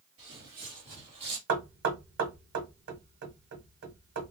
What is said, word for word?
(no speech)